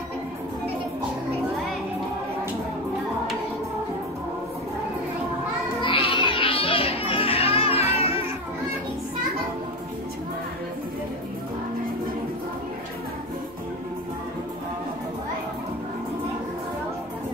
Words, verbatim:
(no speech)